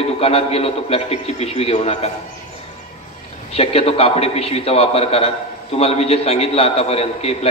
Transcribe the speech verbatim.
दुकानात गेलो तो प्लास्टिकची पिशवी घेऊ नका, शक्यतो कापडी पिशवीचा वापर करा। तुम्हाला मी जे सांगितलं आतापर्यंत की